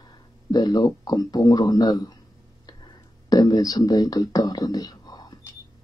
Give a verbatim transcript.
để lốp cầm bông rô nâu để mình xâm đến tuổi tỏ lần này